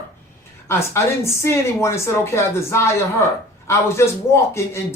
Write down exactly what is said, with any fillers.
I, I didn't see anyone and said, okay, I desire her. I was just walking and